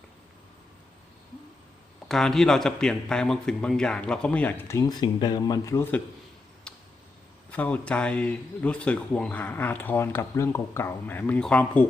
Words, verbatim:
การที่เราจะเปลี่ยนแปลงบางสิ่งบางอย่างเราก็ไม่อยากทิ้งสิ่งเดิมมันรู้สึกเศร้าใจรู้สึกห่วงหาอาทรกับเรื่องเก่าๆแหมมีความผูก